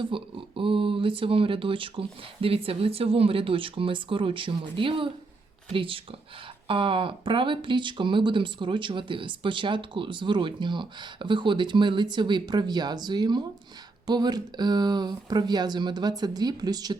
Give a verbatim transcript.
у лицьовому рядочку. Дивіться, в лицьовому рядочку ми скорочуємо ліве плічко, а праве плічко ми будемо скорочувати спочатку зворотнього. Виходить, ми лицьовий пров'язуємо, пров'язуємо двадцять два плюс чотири.